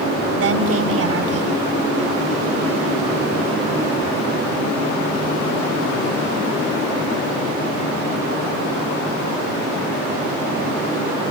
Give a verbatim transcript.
dan ini yang lagi.